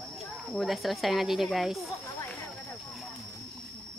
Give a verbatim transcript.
Udah selesai ngajinya guys.